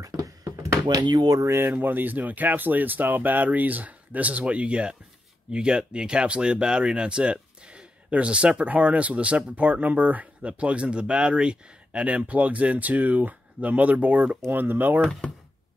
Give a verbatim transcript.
when you order in one of these new encapsulated style batteries, this is what you get. You get the encapsulated battery and that's it. There's a separate harness with a separate part number that plugs into the battery and then plugs into the motherboard on the mower.